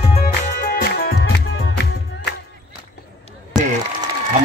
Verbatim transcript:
(no speech)